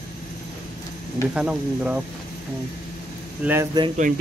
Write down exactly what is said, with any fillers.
दिखाना graph less than twenty